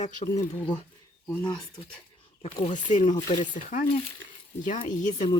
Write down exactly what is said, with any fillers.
Так, щоб не було у нас тут такого сильного пересихання, я її зиму